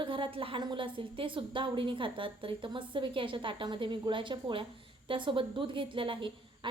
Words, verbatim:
घरात लहान मुलं असतील ते सुद्धा आवडीने खातात. तर इथं मस्तपैकी अशा ताटामध्ये मी गुळाच्या पोळ्या त्यासोबत दूध घेतलेलं आहे